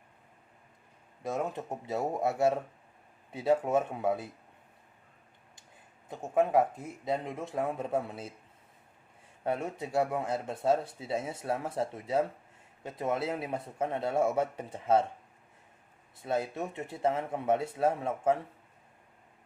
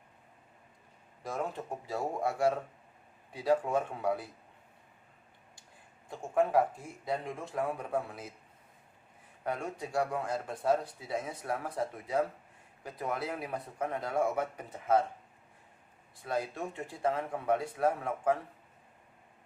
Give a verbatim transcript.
Dorong cukup jauh agar tidak keluar kembali. Tekukan kaki dan duduk selama beberapa menit. Lalu cegah buang air besar setidaknya selama satu jam, kecuali yang dimasukkan adalah obat pencahar. Setelah itu, cuci tangan kembali setelah melakukan